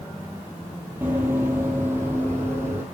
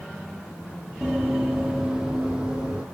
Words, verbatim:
(no speech)